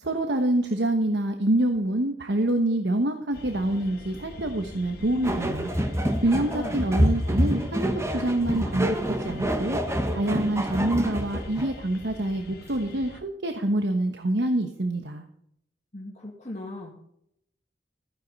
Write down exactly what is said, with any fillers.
서로 다른 주장이나 인용문, 반론이 명확하게 나오는지 살펴보시면 도움이 됩니다. 균형 잡힌 언론사는 한쪽 주장만 반복하지 않고 다양한 전문가와 이해 당사자의 목소리를 함께 담으려는 경향이 있습니다. 음, 그렇구나.